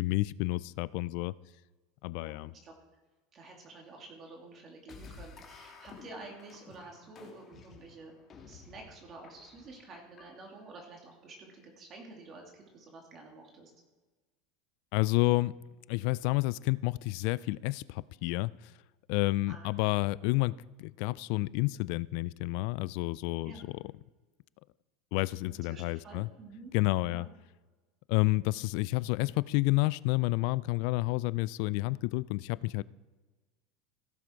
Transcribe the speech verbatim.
Milch benutzt habe und so. Aber Ja, ja. ich glaube, da hätte es wahrscheinlich auch schlimmere Unfälle geben können. Habt ihr eigentlich oder hast du irgend irgendwelche Snacks oder auch so Süßigkeiten in Erinnerung oder vielleicht auch bestimmte Getränke, die du als Kind besonders gerne mochtest? Also, ich weiß, damals als Kind mochte ich sehr viel Esspapier, ähm, Ah, aber irgendwann g gab's so 'n Incident, nenne ich den mal. Also, so ja, so du weißt, was Incident heißt, Zwischenfall. ne? Mhm. Genau, ja. Ja. Ähm, das ist ich habe so Esspapier genascht, ne? Meine Mom kam grade nach Hause, hat mir das so in die Hand gedrückt und ich habe mich halt